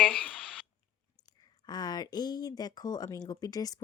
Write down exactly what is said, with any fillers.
আর এই দেখো আমি গোপী ড্রেস